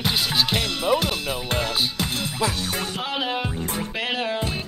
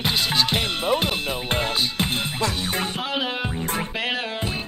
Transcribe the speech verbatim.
fifty-six K modem, no less. Wow.